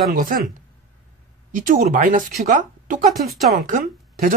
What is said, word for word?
것은 이쪽으로 마이너스 Q가 똑같은 숫자만큼